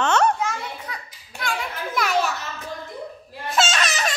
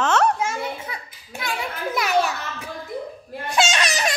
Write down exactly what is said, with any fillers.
खाना खिलाया।